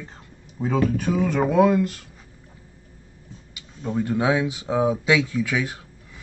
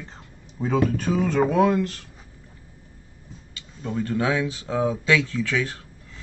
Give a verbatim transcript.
We don't do twos or ones, but we do nines. Uh, thank you, Chase.